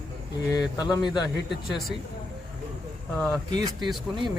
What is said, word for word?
ఈ తల మీద హిట్ ఇచ్చేసి కీస్ తీసుకుని